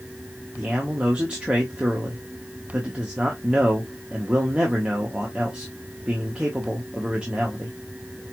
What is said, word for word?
The animal knows its trade thoroughly, but it does not know and will never know aught else, being incapable of originality.